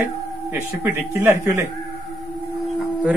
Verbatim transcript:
രക്ഷിപ്പിടിക്കില്ലായിരിക്കും അല്ലേ?